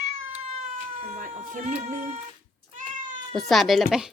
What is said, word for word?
หวานออกเค็มนิดนึงรสชาติได้แล้วไป